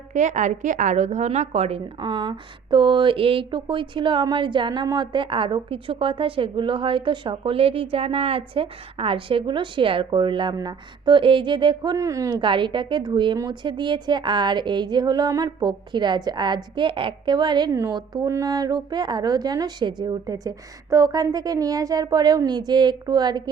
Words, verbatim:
কে আর কি আরাধনা করেন। তো এইটুকুই ছিল আমার জানা মতে। আরও কিছু কথা সেগুলো হয়তো সকলেরই জানা আছে আর সেগুলো শেয়ার করলাম না। তো এই যে দেখুন গাড়িটাকে ধুয়ে মুছে দিয়েছে আর এই যে হলো আমার পক্ষীরাজ আজকে একেবারে নতুন রূপে আরও যেন সেজে উঠেছে। তো ওখান থেকে নিয়ে আসার পরেও নিজে একটু আর কি